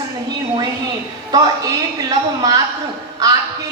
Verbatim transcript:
नहीं हुए हैं तो एक लव मात्र आपके